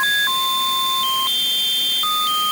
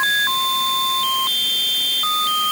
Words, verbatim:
(no speech)